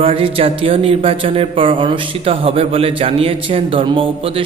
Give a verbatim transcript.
ফেব্রুয়ারির জাতীয় নির্বাচনের পর অনুষ্ঠিত হবে বলে জানিয়েছেন ধর্ম উপদেষ্টা